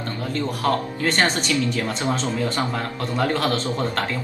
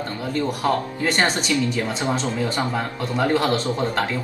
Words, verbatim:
等到六号，因为现在是清明节嘛，车管所没有上班，我等到六号的时候或者打电话。